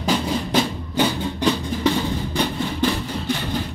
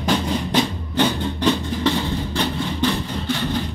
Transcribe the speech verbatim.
(no speech)